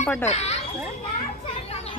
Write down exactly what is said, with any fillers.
పడ్డారు.